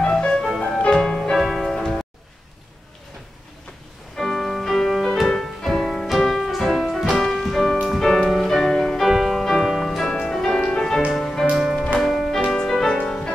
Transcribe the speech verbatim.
(no speech)